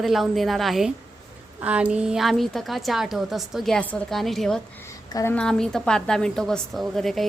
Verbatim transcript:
लावून देणार आहे। आणि आम्ही इथं का चहा ठेवत असतो, गॅसवर का नाही ठेवत, कारण आम्ही इथं पाच दहा मिनटं बसतो वगैरे, काही